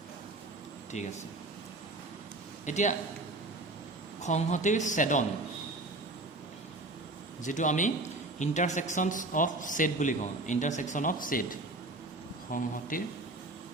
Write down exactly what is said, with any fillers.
ঠিক আছে এতিয়া সংহতিৰ ছেদন যেটো আমি ইন্টাৰসেকশনস অফ সেট বুলি কওঁ ইন্টাৰসেকশন অফ সেট সংহতিৰ